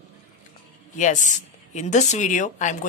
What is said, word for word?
Yes, in this video I am going